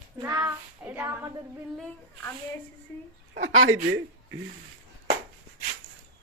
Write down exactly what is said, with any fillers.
না এটা আমাদের বিল্ডিং আমি এসেছি হাই রে